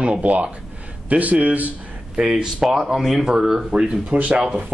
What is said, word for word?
block. This is a spot on the inverter where you can push out the